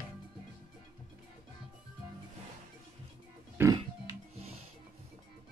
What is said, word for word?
(no speech)